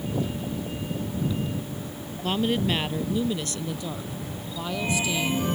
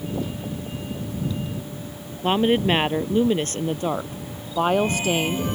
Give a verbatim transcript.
Vomited matter, luminous in the dark. Bile stained.